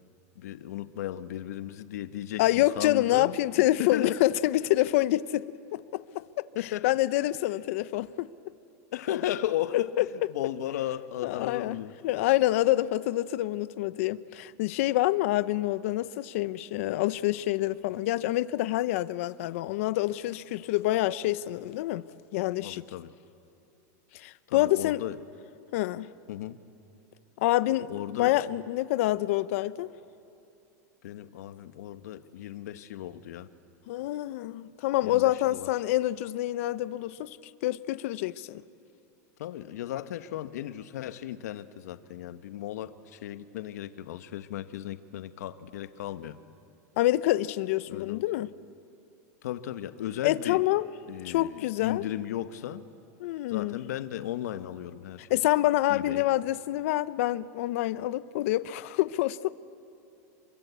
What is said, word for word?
Bir unutmayalım birbirimizi diye diyeceksin Ay yok canım, ne sandım. yapayım telefonla? Bir telefon getir. Ben ederim sana telefon. O bol bol a- Aynen, ararım. aynen ararım, hatırlatırım, unutma diye. Şey var mı abinin orada, nasıl şeymiş e, alışveriş şeyleri falan. Gerçi Amerika'da her yerde var galiba. Onlarda alışveriş kültürü bayağı şey sanırım, değil mi? Tabii Yerleşik. tabii. Bu Tabii arada sen orada. ha, Hı hı. abin Orada bayağı ne kadardır oradaydı? benim abim orada yirmi beş yıl oldu ya. Ha, tamam, o yirmi beş zaten yıl sen var. en ucuz neyi nerede bulursun gö- götüreceksin. Tabii ya, zaten şu an en ucuz her şey internette zaten, yani bir mola şeye gitmene gerek yok. Alışveriş merkezine gitmene ka- gerek kalmıyor. Amerika için diyorsun Öyle bunu, değil oluyor. mi? Tabii tabii, ya E özel bir tamam, çok e, güzel. indirim yoksa zaten ben de online alıyorum her E şeyi. sen bana abinin ev eBay. adresini ver. Ben online alıp oraya posta